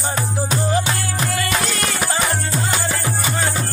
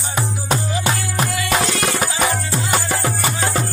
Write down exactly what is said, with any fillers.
(no speech)